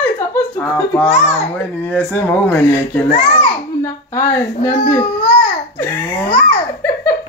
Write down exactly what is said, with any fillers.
You're supposed to go. Hapana, wewe nimesema umeniekelea. Haya, niambie.